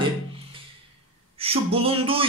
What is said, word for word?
şu bulunduğu